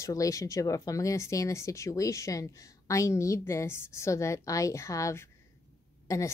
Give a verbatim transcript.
relationship, or if I'm going to stay in this situation, I need this so that I have an